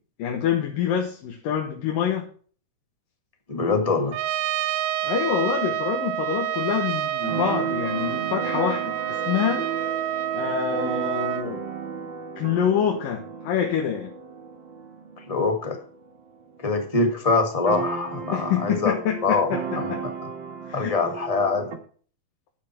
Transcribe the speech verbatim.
يعني بتعمل بيبي بس مش بتعمل بيبي ميه؟ بجد والله؟ ايوه والله بيخرجوا الفضلات كلها من بعض يعني فتحه واحده اسمها آه... كلوكا حاجه كده يعني. كلوكا كده كتير كفايه يا صلاح، انا عايز اروح ارجع الحياه عادي.